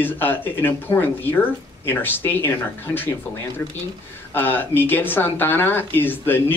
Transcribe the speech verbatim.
is uh, an important leader in our state and in our country in philanthropy. Uh, Miguel Santana is the new